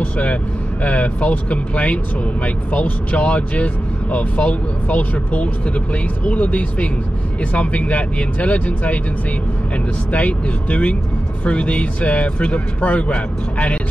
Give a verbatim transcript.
Uh, uh, false complaints or make false charges or fal false reports to the police. All of these things is something that the intelligence agency and the state is doing through these uh, through the program, and it's